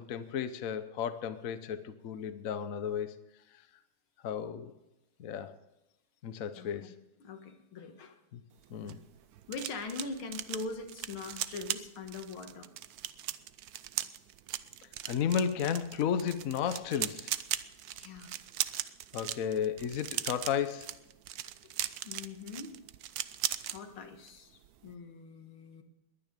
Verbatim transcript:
temperature, hot temperature to cool it down. Otherwise, how, yeah, in such Okay. ways. Okay, great. Hmm. Which animal can close its nostrils underwater? Animal can close its nostrils. Yeah. Okay, is it tortoise? Mm-hmm. Tortoise. Mm.